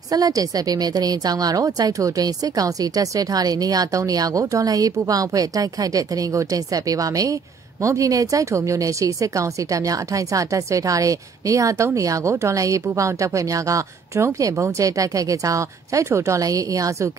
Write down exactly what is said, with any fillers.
ဆက်လက်တင်ဆက်ပေးမယ့်သတင်းအကြောင်းကတော့ကြိုက်ထိုတွင်စစ်ကောင်စီတပ်ဆွဲထားတဲ့နေရာသုံးနေရာကိုဒေါ်လာရေးပူပေါင်းအဖွဲ့တိုက်ခိုက်တဲ့သတင်းကိုတင်ဆက်ပေးပါမယ်။မွန်ပြည်နယ်ကြိုက်ထိုမြို့နယ်ရှိစစ်ကောင်စီတပ်များအထိုင်ချတပ်ဆွဲထားတဲ့နေရာသုံးနေရာကိုဒေါ်လာရေးပူပေါင်းတပ်ဖွဲ့များကဒရုန်းဖြင့်ဘုံကျဲတိုက်ခိုက်ခဲ့ကြောင်းကြိုက်ထိုဒေါ်လာရေးအင်အားစု